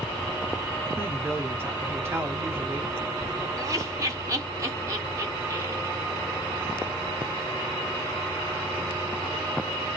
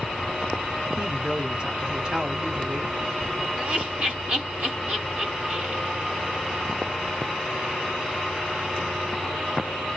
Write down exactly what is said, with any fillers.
Maybe Billy was at the hotel usually.